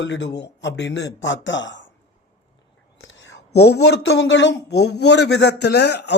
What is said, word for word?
சொல்லிடுவோம் அப்படின்னு பார்த்தா ஒவ்வொருத்தவங்களும் ஒவ்வொரு விதத்தில்